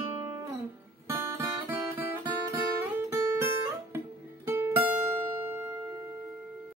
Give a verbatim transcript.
(no speech)